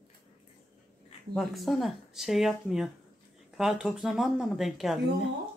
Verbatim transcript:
Baksana şey yapmıyor. Tok zamanla mı denk geldi? Yok.